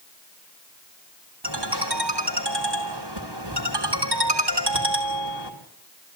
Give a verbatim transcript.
(no speech)